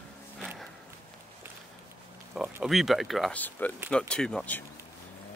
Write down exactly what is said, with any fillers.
Oh, a wee bit of grass, but not too much.